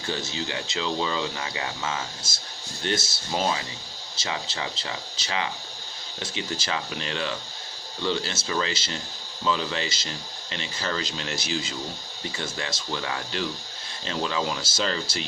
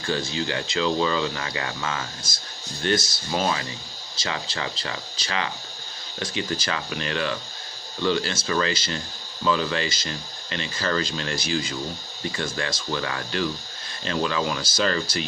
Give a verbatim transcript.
because you got your world and I got mine. This morning, chop, chop, chop, chop. Let's get to chopping it up. A little inspiration, motivation, and encouragement as usual, because that's what I do and what I want to serve to you.